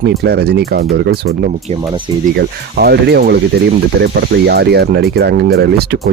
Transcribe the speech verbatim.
Big மீட்டில் ரஜினிகாந்த் அவர்கள் சொன்ன முக்கியமான செய்திகள். ஆல்ரெடி உங்களுக்கு தெரியும் இந்த திரைப்படத்தில் யார் யார் நடிக்கிறாங்கிற லிஸ்ட்